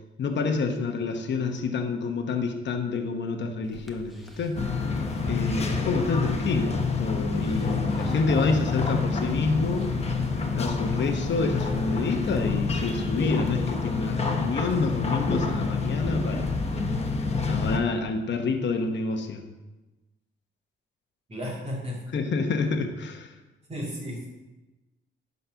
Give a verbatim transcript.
no parece haber una relación así tan como tan distante como en otras religiones, ¿viste? Eh, es como tan tranquilo todo. Y la gente va y se acerca por sí mismo, da su beso, deja su monedita y sigue su vida. No es que tenga una reunión los domingos en la mañana para llamar al perrito de los negocios. Claro. Sí.